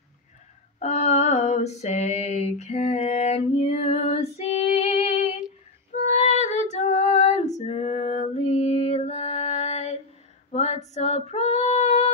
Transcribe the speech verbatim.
Oh, say, can you see by the dawn's early light what so proud